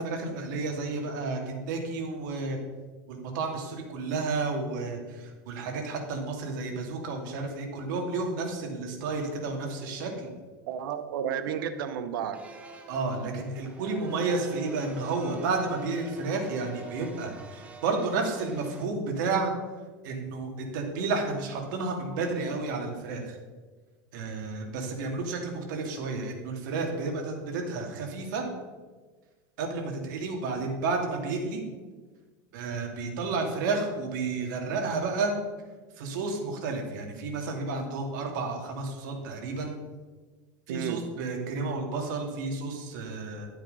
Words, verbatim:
فراخ المقليه زي بقى كنتاكي و... والمطاعم السوري كلها و... والحاجات حتى المصري زي بازوكا ومش عارف ايه، كلهم ليهم نفس الستايل كده ونفس الشكل. اه قريبين جدا من بعض. اه لكن الكوري مميز في ايه بقى؟ ان هو بعد ما بيقلي الفراخ يعني بيبقى برضه نفس المفهوم بتاع انه التتبيله احنا مش حاطينها من بدري قوي على الفراخ. آه بس بيعملوه بشكل مختلف شويه، انه الفراخ بتبقى تتبيلتها خفيفه قبل ما تتقلي، وبعدين بعد ما بيقلي آه بيطلع الفراخ وبيغرقها بقى في صوص مختلف. يعني في مثلا بيبقى عندهم اربع او خمس صوصات تقريبا. في صوص امم بالكريمه والبصل، في صوص آه